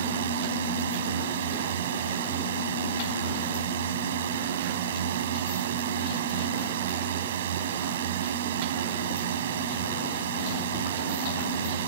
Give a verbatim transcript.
(no speech)